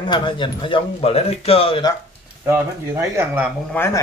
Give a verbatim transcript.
Nó nhìn nó giống Black Hacker vậy đó. Rồi mấy anh chị thấy rằng là con máy này